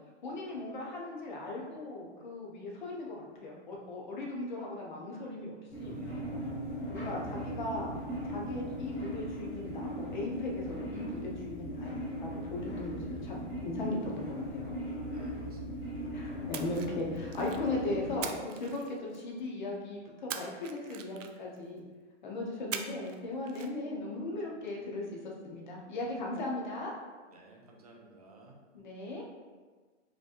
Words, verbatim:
본인이 뭔가를 하는지를 알고 그 위에 서 있는 것 같아요. 어 어 어리둥절하거나 망설임이 없이 뭔가 자기가 자기의 이 무대의 주인은 나고 에이펙에서도 이 무대의 주인은 나야라고 보여줬던 모습이 참 인상 깊었던 것 같아요. 네, 이렇게 아이콘에 대해서 즐겁게 또 지디 이야기부터 마이클 잭슨 이야기까지 나눠주셨는데 대화 내내 너무 흥미롭게 들을 수 있었습니다. 이야기 감사합니다. 네, 감사합니다. 네.